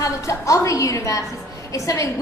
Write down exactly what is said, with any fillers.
travel to other universes is something